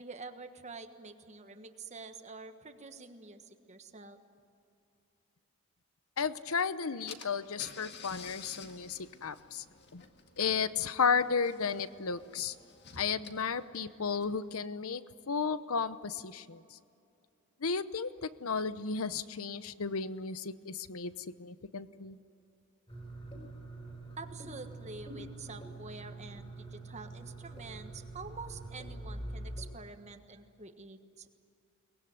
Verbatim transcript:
you ever tried making remixes or producing music yourself? I've tried a little just for fun or some music apps. It's harder than it looks. I admire people who can make full compositions. Do you think technology has changed the way music is made significantly? Absolutely, with software and digital instruments, almost anyone can experiment and create.